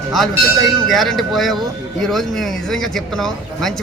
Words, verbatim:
వాళ్ళు ఉచిత ఇల్లు గ్యారంటీ పోయావు. ఈ రోజు మేము నిజంగా చెప్తున్నాం మంచి